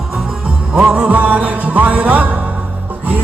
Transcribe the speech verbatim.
O mübarek bayram